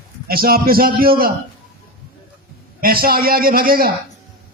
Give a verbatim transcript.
ऐसा आपके साथ भी होगा? पैसा आगे आगे भागेगा।